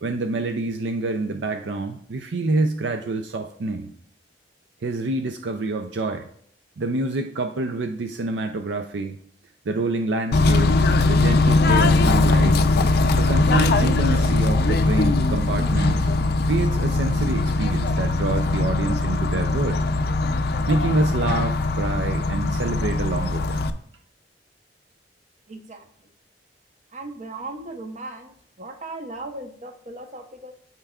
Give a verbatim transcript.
When the melodies linger in the background, we feel his gradual softening, his rediscovery of joy. The music, coupled with the cinematography, the rolling landscape, the gentle play of moonlight, the confined intimacy of the train's compartments, creates a sensory experience that draws the audience into their world, making us laugh, cry, and celebrate along with them. Exactly. And beyond the romance, what I love is the philosophical